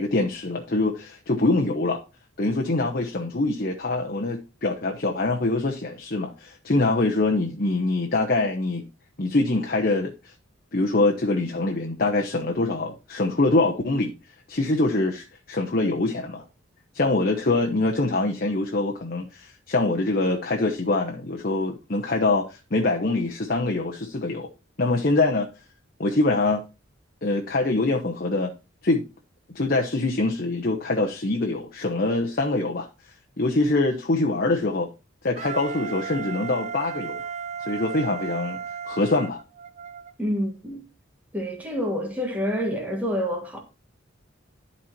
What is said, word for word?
一个电池了，它就就不用油了。等于说经常会省出一些，它我那个表盘表盘上会有所显示嘛，经常会说你你你大概你你最近开着，比如说这个里程里边，你大概省了多少，省出了多少公里，其实就是省出了油钱嘛。像我的车，你说正常以前油车，我可能像我的这个开车习惯，有时候能开到每百公里十三个油、十四个油。那么现在呢，我基本上呃开着油电混合的最就在市区行驶，也就开到十一个油，省了三个油吧。尤其是出去玩的时候，在开高速的时候，甚至能到八个油，所以说非常非常合算吧。嗯，对，这个我确实也是作为我考